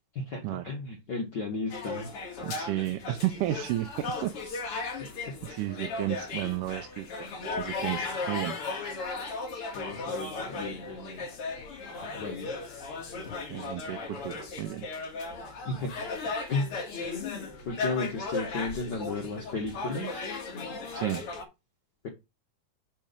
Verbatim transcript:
No, El pianista. sí, sí, sí, sí, pianista. Bueno, no es que, sí, sí, pianista. Muy bien. Bien, bien, bien. Bueno, gente de cultura. Muy bien. Últimamente estoy como intentando ver más películas. Sí.